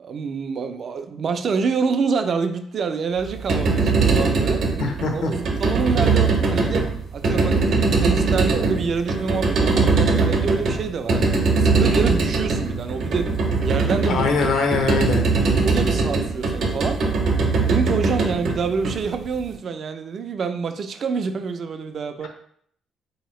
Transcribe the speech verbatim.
Ma- maçtan önce yoruldum zaten, artık bitti yani, enerji kalmadı. Salonun nerede olduğunu, atıyorum ben tenisten öyle bir yere düşme muhabbeti var. Öyle bir şey de var. Sıkı yere düşüyorsun bir tane, o bir de yerden de... Aynen aynen öyle. O da bir sarsıyorsun falan. Dedim ki hocam yani bir daha böyle bir şey yapmayalım lütfen yani, dedim ki ben maça çıkamayacağım yoksa böyle bir daha yapar.